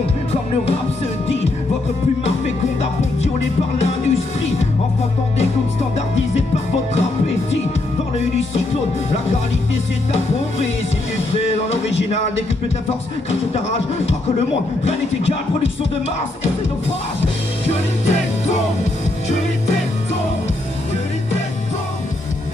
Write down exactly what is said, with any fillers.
comme le rap se dit. Votre plumard fécondable ponctionnée par l'industrie, enfantandé comme standardisé par votre appétit. Dans l'œil du cyclone, la qualité s'est approuvée. Si tu fais dans l'original, décuple ta force, crache sur ta rage. Crois que le monde, rien n'est égal, production de Mars et c'est naufrage. Que les têtes tombent, que les têtes